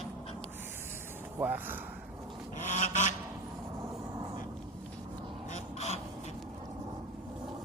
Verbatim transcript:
Wow.